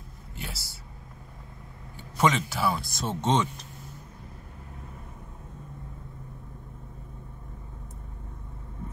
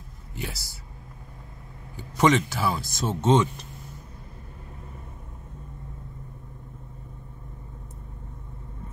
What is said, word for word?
Yes. You pull it down so good.